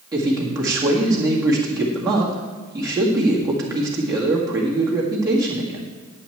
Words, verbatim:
If he can persuade his neighbors to give them up, he should be able to piece together a pretty good reputation again.